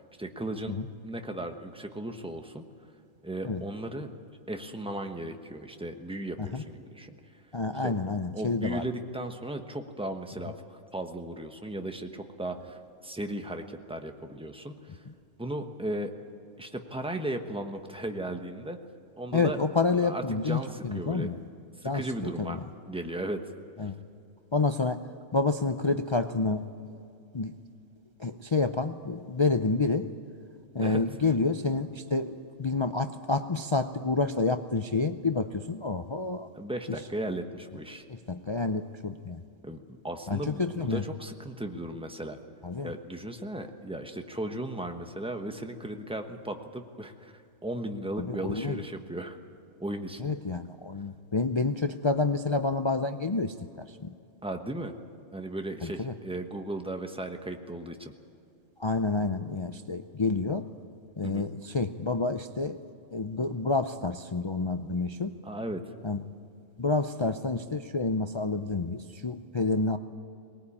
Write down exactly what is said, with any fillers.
İşte Hı kılıcın hı. ne kadar yüksek olursa olsun e, Evet. onları efsunlaman gerekiyor. İşte büyü Aha. yapıyorsun gibi düşün. Ha, İşte aynen aynen. o Şeyde de var. büyüledikten sonra çok daha mesela fazla vuruyorsun ya da işte çok daha seri hareketler yapabiliyorsun. Bunu e, işte parayla yapılan noktaya geldiğinde onda Evet, o da parayla artık yapılınca can hiç sıkıyor, sıkıntı böyle olmuyor. Can sıkıcı bir sıkıyor duruma tabii. geliyor, evet. Evet. Ondan sonra babasının kredi kartını şey yapan veledin biri e, Evet. geliyor senin işte bilmem altmış saatlik uğraşla yaptığın şeyi bir bakıyorsun oho Beş bir dakikaya halletmiş bu iş. beş dakikaya halletmiş oldun yani. Ben Aslında çok bu kötüyüm da yani. çok sıkıntı bir durum mesela. Abi, Ya düşünsene, ya işte çocuğun var mesela ve senin kredi kartını patlatıp on bin liralık abi bir olmaz. alışveriş yapıyor oyun için. Evet yani. olmaz. Benim, benim çocuklardan mesela bana bazen geliyor istekler şimdi. Ha, değil mi? Hani böyle Tabii şey tabii. e, Google'da vesaire kayıtlı olduğu için. Aynen aynen ya işte geliyor. Hı hı. Ee, şey baba işte e, B- Brawl Stars şimdi onlar da meşhur. Aa, evet. Yani Brawl Stars'tan işte şu elması alabilir miyiz? Şu pelerini